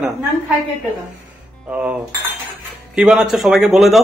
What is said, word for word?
নান খাইতে তো ও কি বানাচ্ছ সবাইকে বলে দাও।